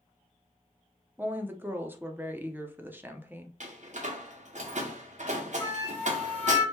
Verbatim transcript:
Only the girls were very eager for the champagne.